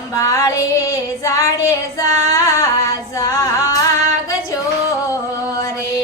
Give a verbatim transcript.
અંબાળે Jadeja